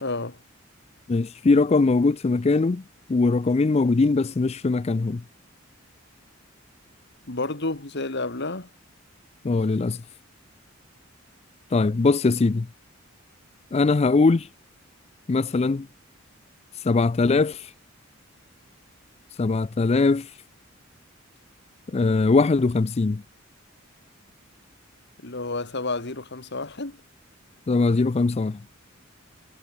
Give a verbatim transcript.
اه. ماشي، في رقم موجود في مكانه ورقمين موجودين بس مش في مكانهم. برضو زي اللي قبلها. اه للأسف. طيب بص يا سيدي، أنا هقول مثلا سبعة آلاف، سبعة آلاف آه واحد وخمسين. اللي هو سبعة زيرو خمسة واحد. سبعة زيرو خمسة واحد.